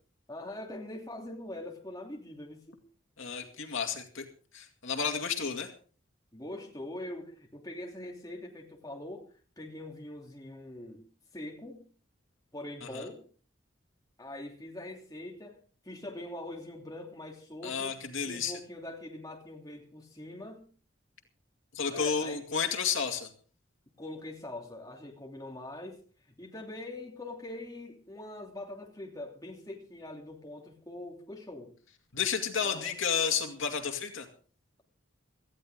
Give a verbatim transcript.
Aham, eu terminei fazendo ela, ficou na medida, viu? Ah, que massa. A namorada gostou, né? Gostou, eu, eu peguei essa receita, feito tu falou, peguei um vinhozinho seco, porém Aham. bom. Aí fiz a receita, fiz também um arrozinho branco mais Ah, solto, que um delícia. pouquinho daquele matinho verde por cima. É, Colocou aí coentro ou salsa? coloquei salsa, achei que combinou mais. E também coloquei umas batatas fritas bem sequinha ali do ponto, ficou, ficou show. Deixa eu te dar uma dica sobre batata frita.